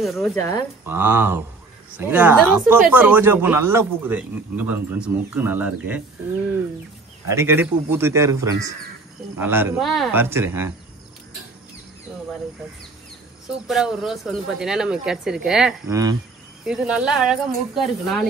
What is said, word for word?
ரோஜா wow Sangeetha அப்பப்ப ரோஜா பூ நல்லா பூக்குது இங்க பாருங்க फ्रेंड्स மொக்கு நல்லா இருக்கு அடிக்கடி பூ பூத்துட்டே இருக்கு फ्रेंड्स நல்லா இருக்கு பறிச்சிரு ஹ பாருங்க சூப்பரா ஒரு ரோஸ் வந்து பாத்தீங்கன்னா நமக்கு கிடைச்சிருக்கு இது நல்லா அழகா மொக்கா இருக்கு நானே